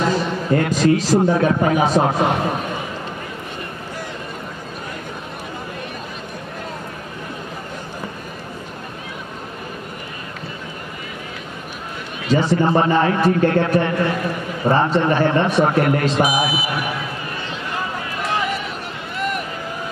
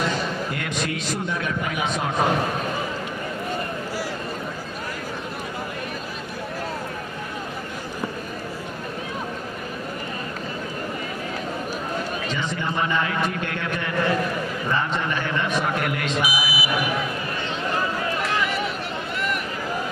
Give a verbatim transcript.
AFC Sundargarh पहिला shut Jersey number nine team के captain Ramchandra Haider shot के लिए इस बार